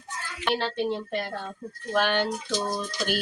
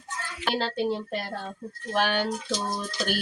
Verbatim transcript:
natin yung pera. one, two, three,